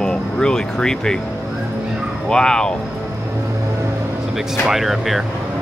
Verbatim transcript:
Really creepy. Wow. It's a big spider up here.